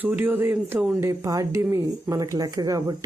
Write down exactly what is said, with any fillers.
సూర్యోదయంతో ఉండే పాడ్యమి మనకు లెక్క కాబట్టి